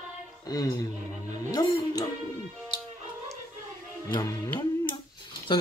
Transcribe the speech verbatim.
Mm. Nom, nom. Nom, nom.